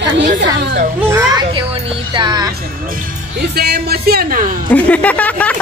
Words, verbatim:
Camisa. Mira qué bonita. Y se emociona.